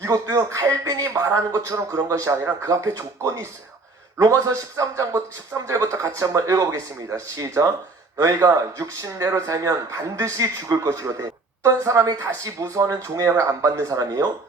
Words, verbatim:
이것도요, 칼빈이 말하는 것처럼 그런 것이 아니라 그 앞에 조건이 있어요. 로마서 십삼 장부터, 십삼 절부터 같이 한번 읽어보겠습니다. 시작. 너희가 육신대로 살면 반드시 죽을 것이로되 어떤 사람이 다시 무서워하는 종의 영을 안 받는 사람이요?